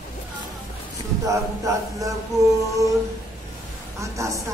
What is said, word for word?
Sebentar-bentar dilebur atas